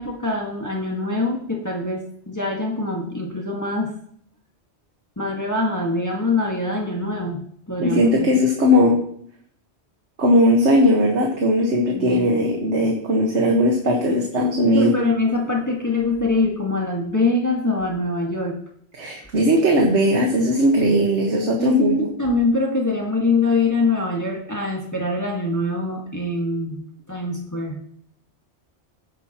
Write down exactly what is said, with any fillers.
época, un año nuevo, que tal vez ya hayan como incluso más, más rebajas, digamos Navidad, Año Nuevo, podríamos. Siento que eso es como, como un sueño, ¿verdad? Que uno siempre tiene de, de conocer algunas partes de Estados Pero, Unidos. pero en esa parte, ¿qué le gustaría ir? ¿Como a Las Vegas o a Nueva York? Dicen que Las Vegas, eso es increíble, eso es otro mundo. Sí, también, pero que sería muy lindo ir a Nueva York a esperar el Año Nuevo en Times Square.